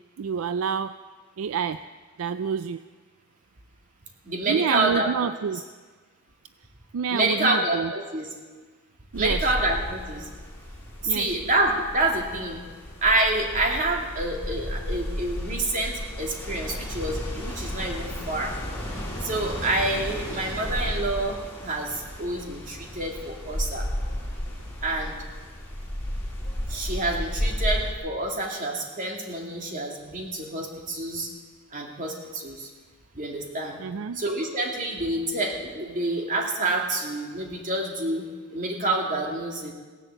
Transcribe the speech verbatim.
you allow A I diagnose you. The Me, I medical would not. Oh. diagnosis, Me, I would medical not. Oh. diagnosis, medical Yes, diagnosis. yes. See, that's that's the thing. I I have a, a, a, a recent experience which was which is not even far. So I my mother-in-law has always been treated for ulcer, and she has been treated for ulcer. She has spent money. She has been to hospitals and hospitals. You understand? Mm-hmm. So recently they te- they asked her to maybe just do a medical diagnosis